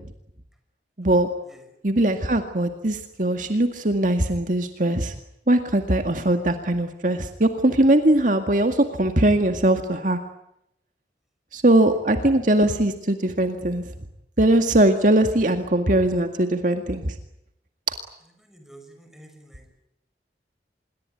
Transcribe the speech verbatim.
But you'll be like, ah, God, this girl, she looks so nice in this dress. Why can't I afford that kind of dress? You're complimenting her, but you're also comparing yourself to her. So I think jealousy is two different things. Jealous, sorry, jealousy and comparison are two different things. Imagine there was even anything like